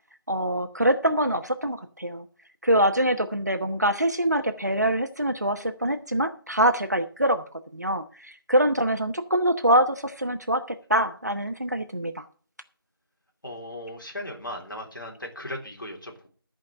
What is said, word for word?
어 그랬던 건 없었던 것 같아요. 그 와중에도 근데 뭔가 세심하게 배려를 했으면 좋았을 뻔했지만 다 제가 이끌어 갔거든요. 그런 점에선 '조금 더 도와줬었으면 좋았겠다.'라는 생각이 듭니다. 어 시간이 얼마 안 남았긴 한데 그래도 이거 여쭤볼게요.